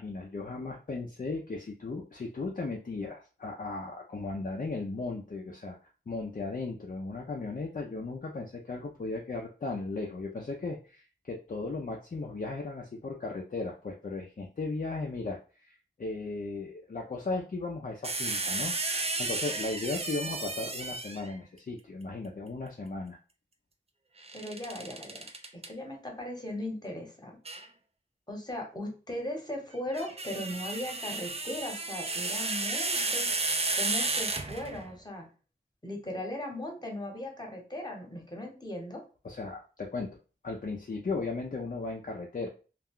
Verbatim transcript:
imaginas, yo jamás pensé que si tú, si tú te metías a, a como andar en el monte, o sea, monte adentro, en una camioneta, yo nunca pensé que algo podía quedar tan lejos. Yo pensé que, que todos los máximos viajes eran así por carreteras, pues, pero en este viaje, mira, eh, la cosa es que íbamos a esa finca, ¿no? Entonces, la idea es que íbamos a pasar una semana en ese sitio, imagínate, una semana. Pero ya va, ya va, ya va. Esto ya me está pareciendo interesante. O sea, ustedes se fueron, pero no había carretera, o sea, era monte. ¿Cómo se fueron? O sea, literal era monte, no había carretera. No, es que no entiendo. O sea, te cuento, al principio obviamente uno va en carretera,